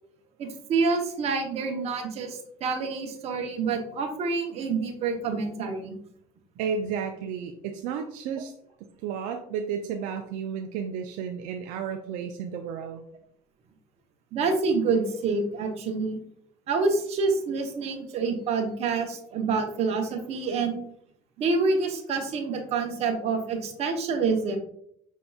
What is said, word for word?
It feels like they're not just telling a story but offering a deeper commentary. Exactly. It's not just the plot, but it's about human condition and our place in the world. That's a good take, actually. I was just listening to a podcast about philosophy and they were discussing the concept of existentialism.